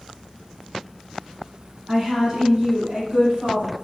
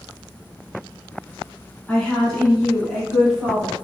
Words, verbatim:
I had in you a good father,